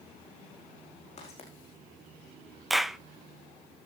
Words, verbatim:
(no speech)